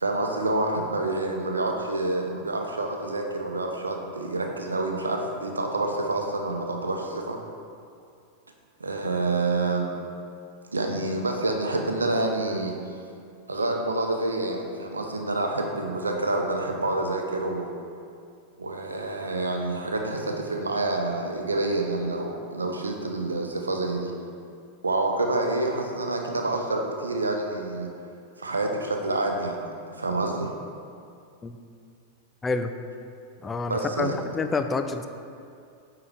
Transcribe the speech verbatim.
فاهم قصدي؟ اللي هو واحد ما, بي... ما بيقعدش ما بيعرفش يقعد يذاكر، ما بيعرفش يقعد يركز قوي. مش عارف دي تعتبر صفة اصلا ولا ما تعتبرش صفة. آم، يعني بس يعني بحب ان انا يعني اغير الموضوع ده فيا، يعني فاهم قصدي؟ ان انا احب المذاكرة، ان انا احب اقعد اذاكر و... ويعني حاجات تحس هتفرق معايا ايجابيا، يعني لو لو شلت الصفة زي دي. وعواقبها ايه؟ حاسس ان انا اكيد هبقى كتير يعني في حياتي بشكل عام، يعني فاهم قصدي؟ حلو. اه انا بس فعلا حاسس يعني ان انت ما بتقعدش